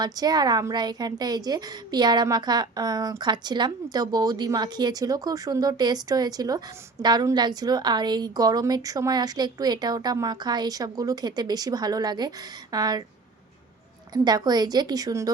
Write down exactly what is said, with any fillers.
আছে। আর আমরা এখানটায় এই যে পেয়ারা মাখা খাচ্ছিলাম, তো বৌদি মাখিয়েছিল, খুব সুন্দর টেস্ট হয়েছিল, দারুণ লাগছিল। আর এই গরমের সময় আসলে একটু এটা ওটা মাখা এইসবগুলো খেতে বেশি ভালো লাগে। আর দেখো এই যে কি সুন্দর